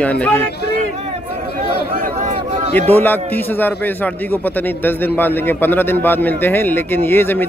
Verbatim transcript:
ये दो लाख तीस हजार रुपए सर जी को पता नहीं दस दिन बाद लेंगे पंद्रह दिन बाद मिलते हैं, लेकिन ये जमीन